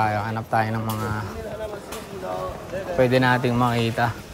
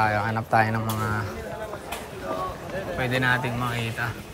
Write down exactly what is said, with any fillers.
Hanap tayo ng mga pwede nating makita.